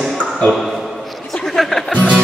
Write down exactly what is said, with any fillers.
Oh.